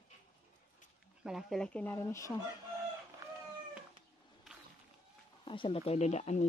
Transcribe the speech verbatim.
Malaki-laki na rin siya. Saan ba tayo dadaan?